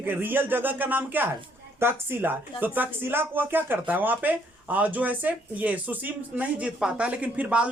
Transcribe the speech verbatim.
Real जगह का नाम क्या है? तक्षशिला। तो तक्षशिला को क्या करता है वहां पे जो है से ये सुसीम नहीं जीत पाता, लेकिन फिर बाद